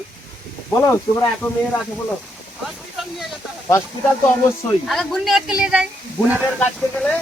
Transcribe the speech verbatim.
বলো তোমরা এত মেয়ের আছে বলো হসপিটাল নিয়ে যেতে হবে হসপিটাল তো অবশ্যই আরে গুন্নের কাছে নিয়ে যাই গুন্নের কাছে গেলে